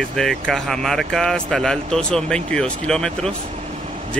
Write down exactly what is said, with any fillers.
Desde Cajamarca hasta el Alto son veintidós kilómetros.